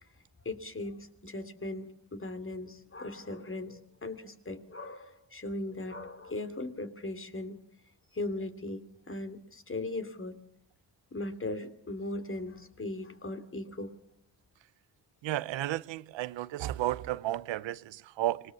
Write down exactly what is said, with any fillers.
It shapes judgment, balance, perseverance, and respect, showing that careful preparation, humility, and steady effort matter more than speed or ego. Yeah, another thing I notice about the Mount Everest is how it